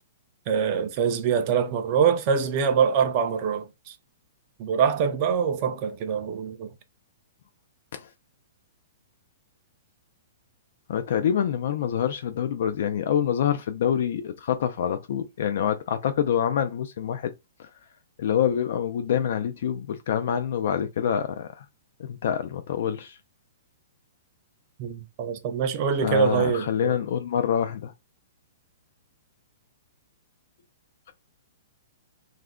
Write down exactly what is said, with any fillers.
آه، فاز بيها ثلاث مرات، فاز بيها بر- أربع مرات. براحتك بقى وفكر كده و- هو تقريبا نيمار ما ظهرش في الدوري البرازيلي، يعني أول ما ظهر في الدوري اتخطف على طول. يعني هو أعتقد هو عمل موسم واحد اللي هو بيبقى موجود دايما على اليوتيوب والكلام عنه، وبعد كده انتقل ما طولش. مم. خلاص، طب ماشي، قول لي كده طيب. فخلينا نقول مرة واحدة.